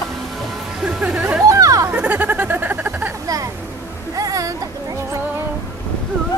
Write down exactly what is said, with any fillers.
우와! 네. 응, 응, 딱